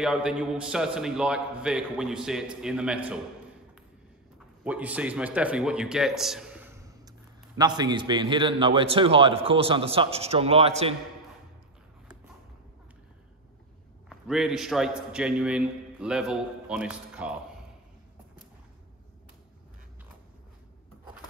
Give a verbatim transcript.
then you will certainly like the vehicle when you see it in the metal. What you see is most definitely what you get. Nothing is being hidden, nowhere to hide, of course, under such strong lighting. Really straight, genuine, level, honest car.